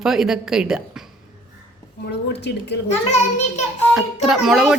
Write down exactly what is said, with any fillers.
അപ്പോൾ ഇതൊക്കെ ഇടുക. മുളക് പൊടിച്ചെടുക്കൽ അത്ര മുളക്